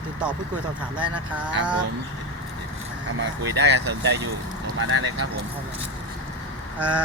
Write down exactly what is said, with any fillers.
ติดต่อพูดคุยสอบถามได้นะครับครับผมเอามาคุยได้กันสนใจอยู่มาได้เลยครับผม